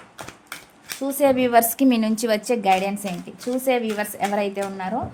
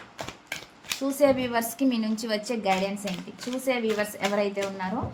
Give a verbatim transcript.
చూసే వ్యూవర్స్కి మీ నుంచి వచ్చే గైడెన్స్ ఏంటి? చూసే వ్యూవర్స్ ఎవరైతే ఉన్నారో